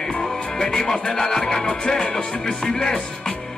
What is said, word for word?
Venimos de la larga noche, los invisibles